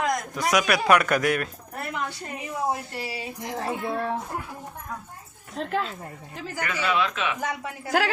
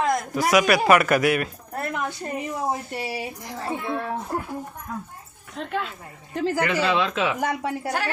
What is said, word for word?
तो सफेद फडका दे मावशी तुम्ही लाल पाणी